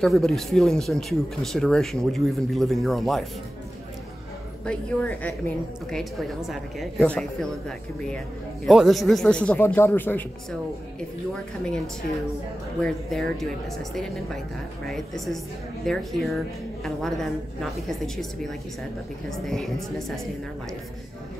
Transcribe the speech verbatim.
everybody's feelings into consideration, would you even be living your own life? But you're, I mean, okay, to play devil's advocate, because yes, I feel that that could be a, you know, oh, this, this, this is a fun conversation. So if you're coming into where they're doing business, they didn't invite that, right? This is, they're here, and a lot of them, not because they choose to be, like you said, but because they, it's a necessity in their life.